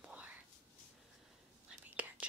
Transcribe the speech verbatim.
more. Let me catch